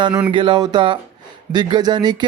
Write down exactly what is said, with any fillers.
आणून गेला होता. दिग्गजांनी